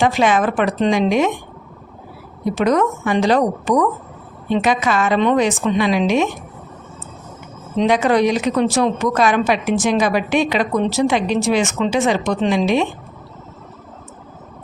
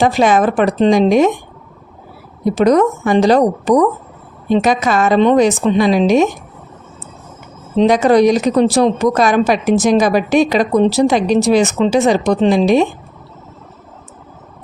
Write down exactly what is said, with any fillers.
అంతా ఫ్లేవర్ పడుతుందండి. ఇప్పుడు అందులో ఉప్పు ఇంకా కారము వేసుకుంటున్నానండి. ఇందాక రొయ్యలకి కొంచెం ఉప్పు కారం పట్టించాం కాబట్టి ఇక్కడ కొంచెం తగ్గించి వేసుకుంటే సరిపోతుందండి.